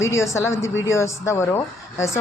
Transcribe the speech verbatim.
Videos எல்லாம் வந்து videos தான் வரும். ஸோ